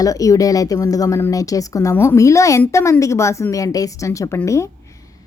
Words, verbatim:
Hello ఈ వీడియోలో అయితే ముందుగా మనం నేర్చేసుకుందాము. మీలో ఎంతమందికి బాసుంది అంటే ఇష్టం చెప్పండి.